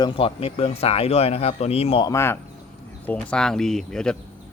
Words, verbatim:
เปลืองพอร์ตไม่เปลืองสายด้วยนะครับตัวนี้เหมาะมากโครงสร้างดีเดี๋ยวจะ